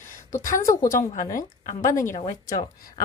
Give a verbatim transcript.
또 탄소 고정 반응, 안 반응이라고 했죠.